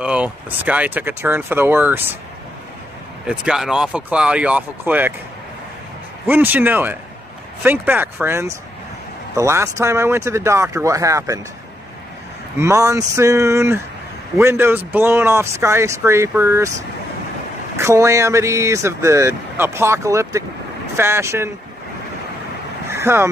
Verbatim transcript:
Oh, the sky took a turn for the worse. It's gotten awful cloudy, awful quick. Wouldn't you know it? Think back, friends. The last time I went to the doctor, what happened? Monsoon, windows blowing off skyscrapers, calamities of the apocalyptic fashion. Oh,